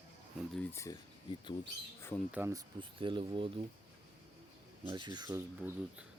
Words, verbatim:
Дивіться, і тут фонтан спустили воду. Значить, щось будуть